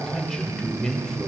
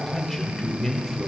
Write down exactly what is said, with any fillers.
attention to influence.